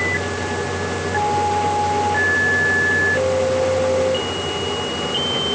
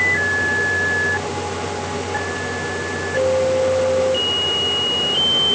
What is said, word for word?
(no speech)